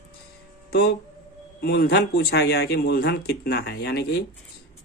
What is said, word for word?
तो मूलधन पूछा गया कि मूलधन कितना है, यानी कि